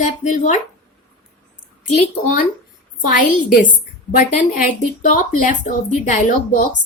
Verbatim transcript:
step will what? Click on File Disk button at the top left of the dialog box